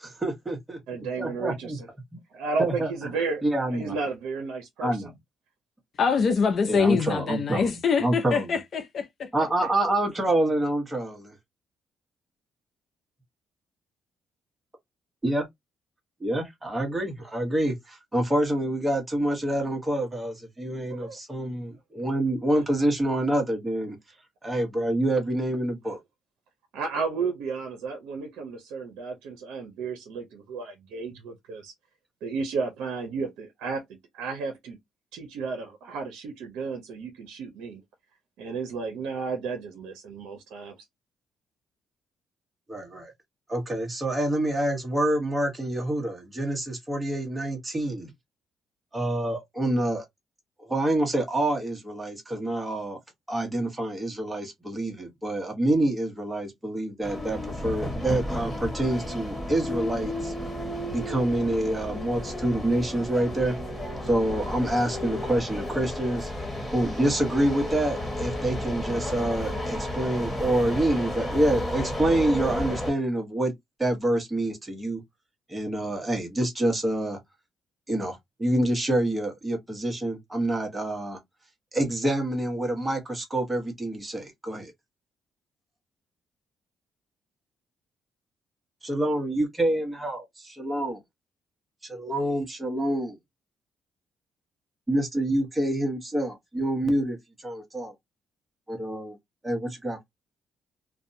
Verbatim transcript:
And Damon Richardson. I don't think he's a very, yeah, he's not a very nice person. I, I was just about to say yeah, he's not that I'm nice. Trolling. I'm trolling. I, I, I'm trolling. I'm trolling. Yeah. Yeah, I agree. I agree. Unfortunately, we got too much of that on Clubhouse. If you ain't of some one one position or another, then hey, bro, you every name in the book. I, I will be honest. I, when it comes to certain doctrines, I am very selective who I engage with, because the issue I find, you have to, I have to, I have to teach you how to how to shoot your gun so you can shoot me, and it's like, no, nah, I, I just listen most times. Right, right. Okay, so hey, let me ask Word, Mark, and Yehuda. Genesis forty-eight nineteen. Uh, on the well, I ain't gonna say all Israelites, because not all identifying Israelites believe it, but uh, many Israelites believe that that prefer that uh, pertains to Israelites becoming a uh, multitude of nations right there. So I'm asking the question to Christians who disagree with that, if they can just uh, explain, or you know, yeah, explain your understanding of what that verse means to you. And uh, hey, this just uh, you know, you can just share your your position. I'm not uh examining with a microscope everything you say. Go ahead. Shalom, U K in the house. Shalom, shalom, shalom. Mister U K himself. You on mute if you're trying to talk. But uh, hey, what you got?